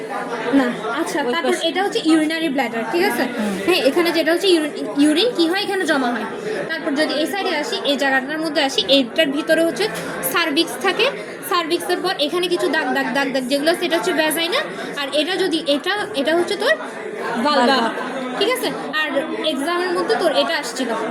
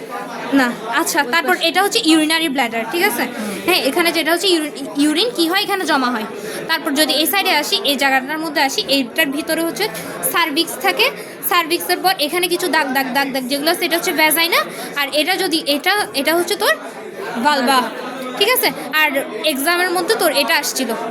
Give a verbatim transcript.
না আচ্ছা, তারপর এটা হচ্ছে ইউরিনারি ব্ল্যাডার, ঠিক আছে? হ্যাঁ, এখানে যেটা হচ্ছে ইউরিন কি হয়, এখানে জমা হয়। তারপর যদি এই সাইডে আসি, এই জায়গাটার মধ্যে আসি, এইটার ভিতরে হচ্ছে সার্ভিক্স থাকে। সার্ভিক্সের পর এখানে কিছু দাগ দাগ দাগ দাগ যেগুলো সেটা হচ্ছে ভ্যাজাইনা। আর এটা যদি এটা এটা হচ্ছে তোর ভালভা, ঠিক আছে? আর এক্সামের মধ্যে তোর এটা আসছিল।